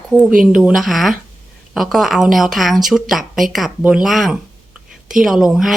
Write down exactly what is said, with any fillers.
คู่บินดูนะคะแล้วก็เอาแนวทางชุดดับไปกลับบนล่างที่เราลงให้